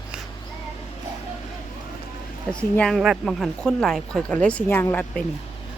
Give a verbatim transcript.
แต่สิย่างลัดบางหันคนหลายข่อยก็เลยสิย่างลัดไปนี่